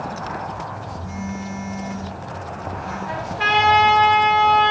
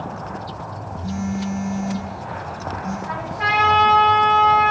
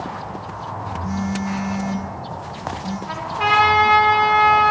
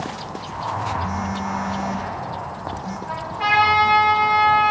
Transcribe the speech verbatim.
(no speech)